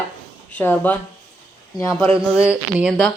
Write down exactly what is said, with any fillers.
ഷർബാൻ, ഞാൻ പറയുന്നത് നീ എന്താ